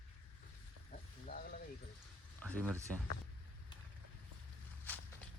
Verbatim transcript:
अशी मिरची